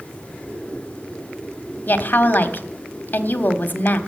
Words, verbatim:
Yet how alike, and Ewell was Mac